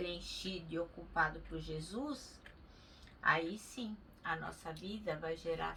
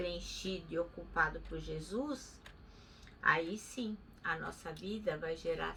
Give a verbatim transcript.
preenchido e ocupado por Jesus, aí sim a nossa vida vai gerar